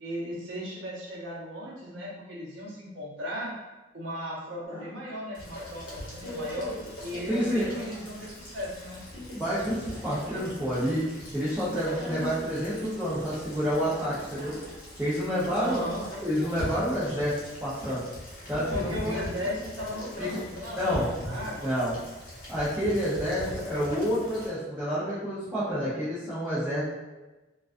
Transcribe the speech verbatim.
E, e se eles tivessem chegado antes, né, porque eles iam se encontrar com uma frota bem maior, né, com uma frota muito maior, e eles, sim, sim. eles iam ter sucesso, né? Mas os parceiros for ali, eles só levaram trezentos anos para segurar o ataque, entendeu? Eles não levaram, eles não levaram o exército espartano. Porque o exército estava no Não, não. Aquele exército é outro exército, porque lá não é coisa espartana, aqueles são o exército